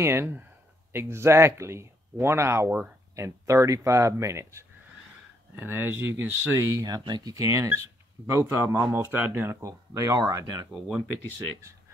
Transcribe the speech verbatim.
in exactly one hour and thirty-five minutes. And as you can see, I think you can, it's both of them almost identical. They are identical, one fifty-six.